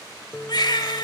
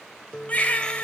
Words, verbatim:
(no speech)